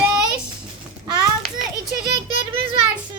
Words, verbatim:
beş, altı içeceklerimiz var.